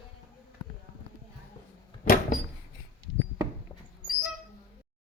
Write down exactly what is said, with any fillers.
(no speech)